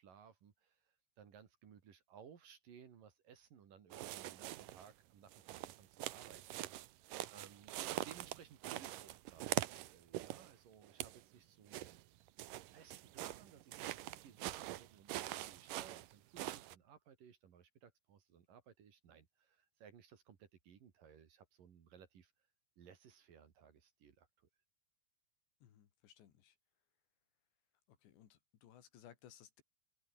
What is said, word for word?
schlafen, dann ganz gemütlich aufstehen, was essen und dann irgendwie am Nachmittag, am Nachmittag anfangen zu arbeiten. Ähm, dementsprechend ist es gerade aktuell, ja. Also ich habe jetzt nicht so einen festen Plan, dass ich jetzt jeden Tag und dann stehe ich auf, dann frühstücke, dann arbeite ich, dann mache ich Mittagspause, dann arbeite ich. Nein, das ist eigentlich das komplette Gegenteil. Ich habe so einen relativ laissez-faire Tagesstil aktuell. Mhm, verständlich. Okay, und du hast gesagt, dass das